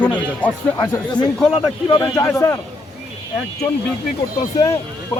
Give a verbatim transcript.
শৃঙ্খলাটা কিভাবে যায় স্যার? একজন বিক্রি করতেছে